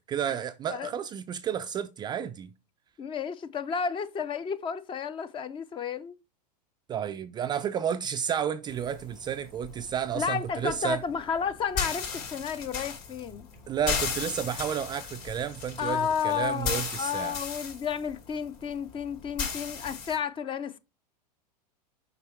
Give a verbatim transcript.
كده ما خلاص مش مشكلة، خسرتي عادي. ماشي، طب لا لسه باقيلي فرصة، يلا اسألني سؤال. طيب انا على فكرة ما قلتش الساعة، وانت اللي وقعت بلسانك وقلت الساعة، انا لا اصلا انت كنت كنت هت- لسه. ما خلاص انا عرفت السيناريو رايح فين. لا كنت لسه بحاول اوقعك في الكلام، فانت وقعت في الكلام اه وقلت اه الساعة. واللي بيعمل تين تين تين تين تين الساعة الآن.